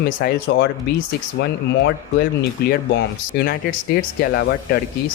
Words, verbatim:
Missiles और B sixty one mod twelve nuclear bombs. United states के अलावा Turkey,